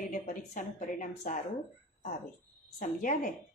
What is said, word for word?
એને પરીક્ષાનું પરિણામ સારું આવે. સમજ્યા ને?